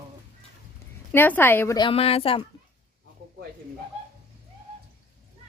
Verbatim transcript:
แนวใส่บ่ได้เอามาซ้ำเอากล้วยทิ่มก่อน